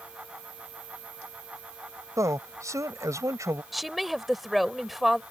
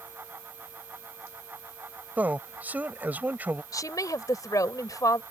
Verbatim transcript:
Oh, soon as one trouble... She may have the throne and father...